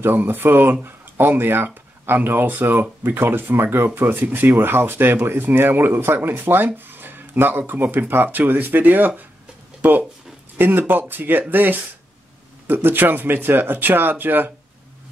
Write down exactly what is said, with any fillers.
on the phone, on the app, and also recorded from my GoPro, so you can see how stable it is in the air and what it looks like when it's flying. And that will come up in part two of this video. But in the box you get this, the, the transmitter, a charger,